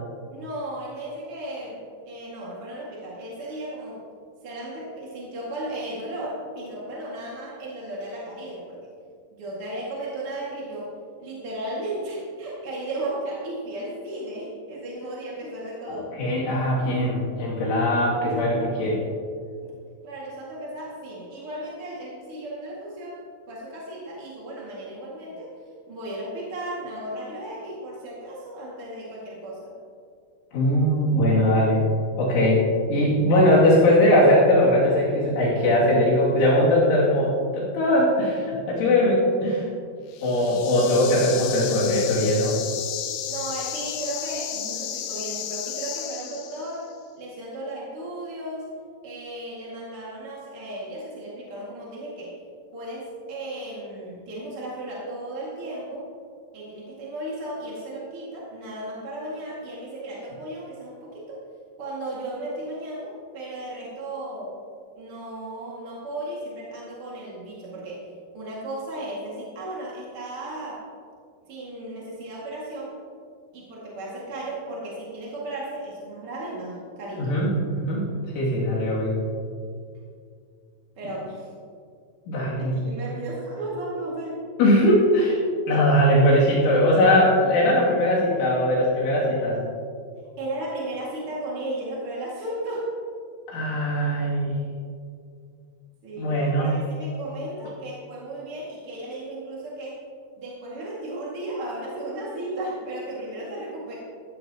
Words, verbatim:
No, él me dice que eh, no, fue al hospital. Ese día como solamente sintió eh, dolor, y no, bueno, nada más el dolor de la caída, porque yo te había comentado una vez que yo literalmente caí de boca y fui al cine ese mismo día a pesar de todo. Ok, ah, bien, bien, pelada, que sabe lo que quiere. Claro, yo siento que esa, sí. Igualmente él siguió viendo la función, fue a su casita y dijo, bueno, mañana igualmente voy al hospital, me hago rayos X por si acaso, antes de cualquier cosa. Mm, bueno, dale. Ok. Y bueno, después de hacerte los rayos X, hay que hacer, le digo, llamo a un doctor como, doctor, ayúdeme. O, o tengo que hacer como que el proceso y eso. No, él sí creo que, no me explico bien, pero sí creo que fue un doctor, le hicieron todos los estudios, eh, le mandaron a, eh, ya sé si le explicaron, como dije, que puedes, eh, tienes que usar la flora todo el tiempo, eh, tienes que estar inmovilizado y él se lo quita, nada más para bañar, y él dice, mira, yo apoyo aunque sea un poquito cuando yo me estoy bañando, pero de resto no, no apoyo y siempre ando con el bicho, porque una cosa es decir, ah, bueno, está sin necesidad de operación y porque puede hacer callo, porque si tiene que operarse, eso es más grave y más carito. Ujú, ujú. Sí, sí, dale, obvio. Pero me Dale. estoy nerviosa, o sea, no sé. No, dale, pobrecito. O sea, era la primera cita o de las primeras citas. Era la primera cita con ella, es lo peor del asunto. Ay, Sí, no, pero él bueno. sí me comenta que fue muy bien y que ella le dijo incluso que después de veintiún días habrá segunda cita, pero que primero se recupere.